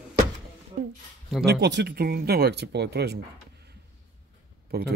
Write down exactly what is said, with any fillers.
Ну, Neko citu tur nevajag cepalēt, tur aizmet.